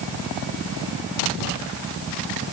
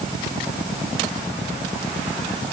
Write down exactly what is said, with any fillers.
(no speech)